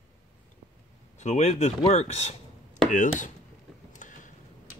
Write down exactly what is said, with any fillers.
So the way that this works is